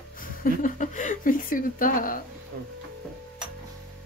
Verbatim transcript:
Mm. Fick sluta.